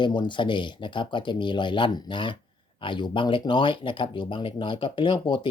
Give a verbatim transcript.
มนต์เสน่ห์นะครับก็จะมีรอยลั่นนะอ่าอยู่บ้างเล็กน้อยนะครับอยู่บ้างเล็กน้อยก็เป็นเรื่องปกติ